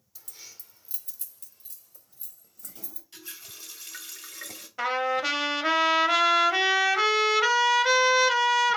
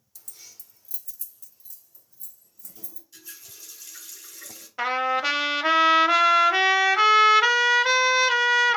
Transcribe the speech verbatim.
(no speech)